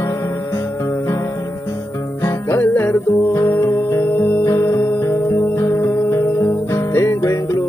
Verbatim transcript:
Galardón tengo en gloria.